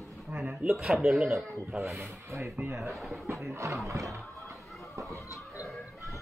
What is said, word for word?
Look harder lah nak putar lama.